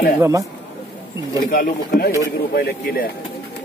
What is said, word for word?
ఎవరికి రూపాయలు ఎక్కిలే